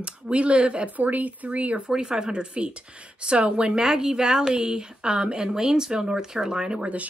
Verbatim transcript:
we live at forty-three or forty-five hundred feet. So when Maggie Valley um, and Waynesville, North Carolina, where the